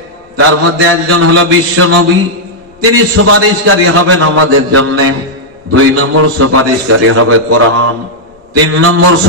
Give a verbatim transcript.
তার মধ্যে একজন হলো বিশ্ব নবী, তিনি সুপারিশকারী হবেন আমাদের জন্য। দুই নম্বর সুপারিশকারী হবে কোরআন। তিন নম্বর